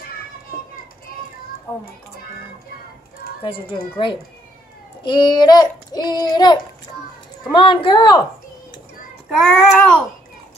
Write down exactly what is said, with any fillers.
Oh my god, you guys are doing great. Eat it, eat it. Come on, girl. Girl.